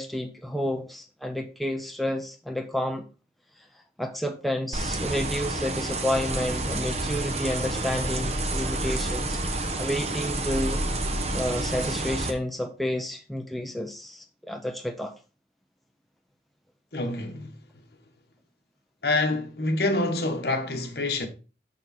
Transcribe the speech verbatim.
unrealistic hopes and a case stress and a calm acceptance, reduce the disappointment, maturity, understanding limitations, awaiting will uh, satisfaction, so pace increases. Yeah, that's my thought. Okay. And we can also practice patience.